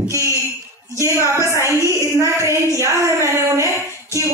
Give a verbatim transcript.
कि ये वापस आएंगी, इतना ट्रेन किया है मैंने उन्हें कि